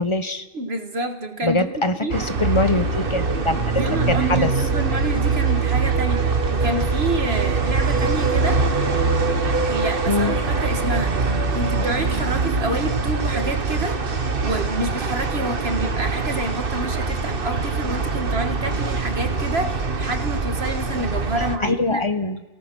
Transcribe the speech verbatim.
باقولهاش. بالضبط وكان بجد أنا فاكرة في Super Mario دي كان لمّا يا نزلت كان نهار أبيض! حدث. Super Mario دي كانت حاجة تانية، وكان في لعبة تانية كده هي بس أنا إمم. مش فاكرة اسمها، كنتِ بتقعدي تحركي في قوالب طوب وحاجات كده، ومش بتحركي هو كان بيبقى حاجة زي بطة ماشية تفتح أو تقفل وأنتِ كنتِ بتقعدي تاكلي حاجات كده لحد ما توصلي مثلًا لجوهرة أيوه، معينة. أيوه.